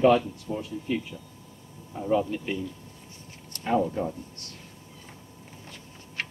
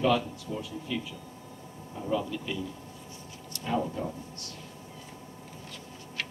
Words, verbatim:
guidance for us in future, uh, rather than it being our guidance.